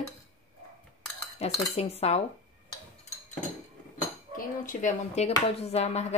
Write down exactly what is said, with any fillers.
Essa sem sal. Quem não tiver manteiga pode usar margarina.